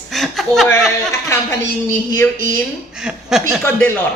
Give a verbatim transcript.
for accompanying me here in Pico de Loro.